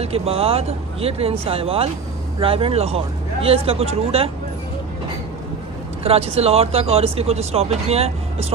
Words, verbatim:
के बाद ये ट्रेन साहिवाल रायबंद लाहौर, ये इसका कुछ रूट है कराची से लाहौर तक, और इसके कुछ स्टॉपेज भी हैं।